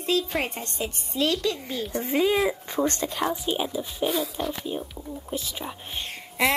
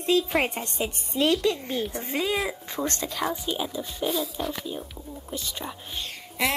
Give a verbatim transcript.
Secrets, I said sleep in me. Vliet, Pusta Kelsey, and the Philadelphia Orchestra.